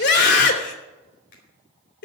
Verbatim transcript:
(no speech)